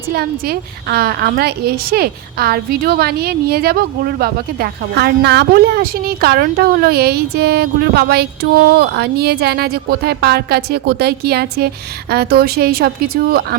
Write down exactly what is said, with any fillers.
ছিলাম যে আমরা এসে আর ভিডিও বানিয়ে নিয়ে যাব গুলুর বাবাকে দেখাবো। আর না বলে আসিনি, কারণটা হলো এই যে গুলুর বাবা একটুও নিয়ে যায় না যে কোথায় পার্ক আছে, কোথায় কি আছে, তো সেই সব কিছু